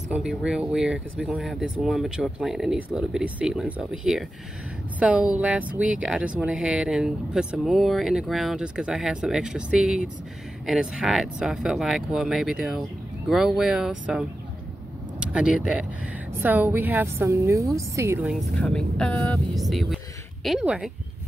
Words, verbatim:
It's gonna be real weird because we're gonna have this one mature plant and these little bitty seedlings over here. So last week I just went ahead and put some more in the ground just because I had some extra seeds and it's hot, so I felt like, well, maybe they'll grow well, so I did that. So we have some new seedlings coming up. You see, we anyway